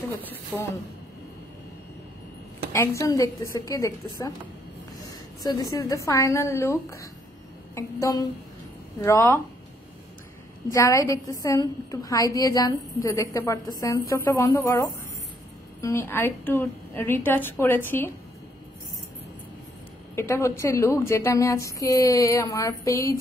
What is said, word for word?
হচ্ছে ফোন, একজন দেখতেছে, কে দেখতেছে? So this is the final look, একদম র। যারাই দেখতেছেন একটু হাই দিয়ে যান যে দেখতে পারতেছেন। চোখটা বন্ধ করো, আমি আরেকটু রিটাচ করেছি। এটা হচ্ছে লুক যেটা আমি আজকে আমার পেজ